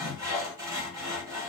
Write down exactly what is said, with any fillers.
(no speech)